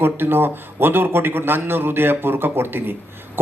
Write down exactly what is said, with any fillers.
ಕೊಟ್ಟಿನೋ ಒಂದೂವರೆ ಕೋಟಿ ಕೊಟ್ಟು ನನ್ನ ಹೃದಯಪೂರ್ವಕ ಕೊಡ್ತೀನಿ.